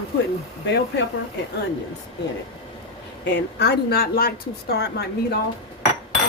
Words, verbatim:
I'm putting bell pepper and onions in it. And I do not like to start my meat off